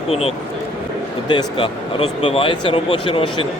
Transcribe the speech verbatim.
Рахунок диска розбивається, робочий розчин.